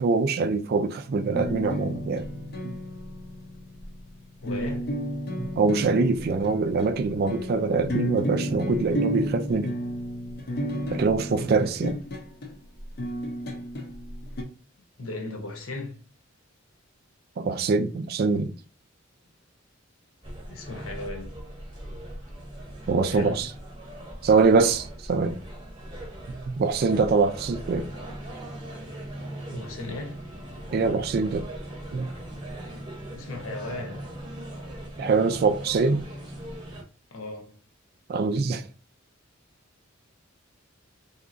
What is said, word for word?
هو مش أليف، هو بيخاف من البني آدمين عموما يعني. وايه؟ هو مش أليف يعني، هو من الأماكن اللي موجود فيها بني آدمين ما بيبقاش موجود لأنه بيخاف منه، لكن هو مش مفترس يعني. ده انت ابو حسين؟ أبو حسين، أبو حسين مين؟ اسم حيوان. هو اسمه أبو حسين؟ ثواني بس ثواني. أبو حسين ده طبعا في صنف إيه؟ ابو حسين ايه؟ إيه أبو حسين ده؟ اسم حيوان. الحيوان اسمه أبو حسين؟ اه. عامل إزاي؟